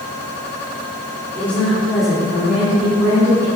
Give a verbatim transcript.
It is not pleasant for man to be branded